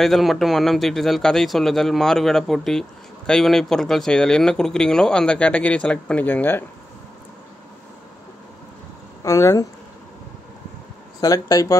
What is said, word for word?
வரைதல் மற்றும் வண்ணம் தீட்டுதல், கதை சொல்லுதல், மாறுவேட போட்டி, கைவினைப் பொருட்கள் செய்தல், என்ன கொடுக்குறீங்களோ அந்த கேட்டகரி செலக்ட் பண்ணிக்கோங்க. and then select type of